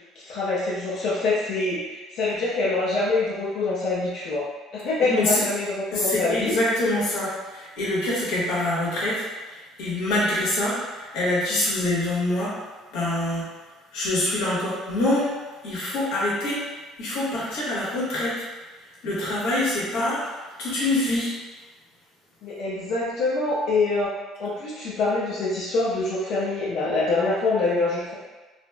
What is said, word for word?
qui travaille sept jours sur sept, ça veut dire qu'elle n'aura jamais eu de repos dans sa vie, tu vois. Elle n'aura jamais eu de repos dans sa vie. C'est exactement ça. Et le pire, c'est qu'elle part à la retraite. Et malgré ça, elle a dit, si vous avez besoin de moi, ben, je suis là encore. Non, il faut arrêter. Il faut partir à la retraite. Le travail, c'est pas toute une vie. Mais exactement. Et euh, en plus, tu parlais de cette histoire de jour férié. La, la dernière fois, on a eu un jour